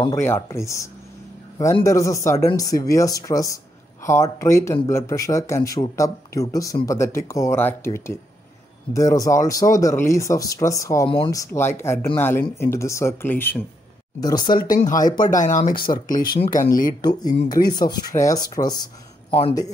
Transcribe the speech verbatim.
coronary arteries. When there is a sudden severe stress, heart rate and blood pressure can shoot up due to sympathetic overactivity. There is also the release of stress hormones like adrenaline into the circulation. The resulting hyperdynamic circulation can lead to increase of shear stress on the